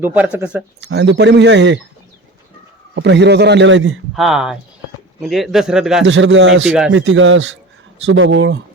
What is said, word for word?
दुपारचं कसं? आणि दुपारी म्हणजे हे आपण हिरवाचार आणलेला आहे ती, हा म्हणजे दशरथ घास, दशरथ घास, मेथी घास, सुबाबोळ.